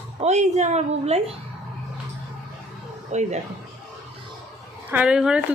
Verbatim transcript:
ওই যে আমার বুবলাই, ওই দেখো। আর ওই ঘরে